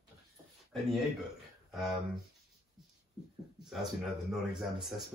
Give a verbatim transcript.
N E A book. Um, so as we know, the non-exam assessment